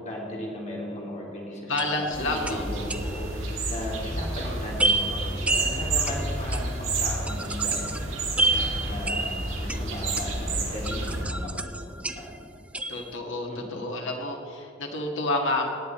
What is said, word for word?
country na mayroong mga organisasyon. Balance lang. Na pinapalit natin mga organisasyon. Na naman yung mga pagkaon na totoo, totoo. Alam mo, natutuwa nga ako.